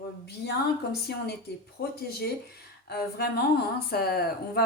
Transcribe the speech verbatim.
bien, comme si on était protégé. Euh, vraiment, hein, ça, on va